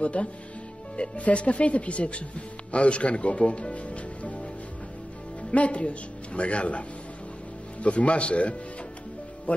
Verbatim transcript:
Oder? Θες καφέ ή θα πιεις έξω? Α, δεν σου κάνει κόπο. Μέτριος. Μεγάλα. Το θυμάσαι, ε?